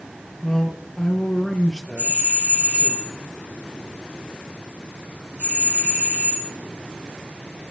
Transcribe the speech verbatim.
Well, I will arrange that.